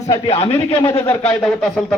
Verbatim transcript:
साठी अमेरिकेमध्ये जर कायदा होत असेल तर